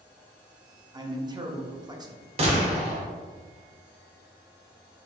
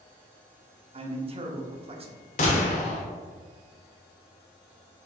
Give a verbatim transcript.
I'm in terrible perplexity.